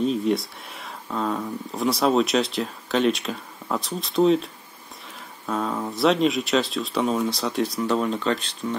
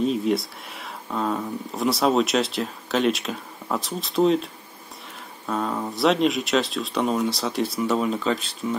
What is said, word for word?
и вес. В носовой части колечко отсутствует. В задней же части установлена, соответственно, довольно качественная